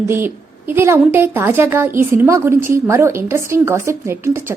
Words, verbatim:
ఇదిలా ఉంటే తాజాగా ఈ సినిమా గురించి మరో ఇంట్రెస్టింగ్ గాసిప్ నెట్టింట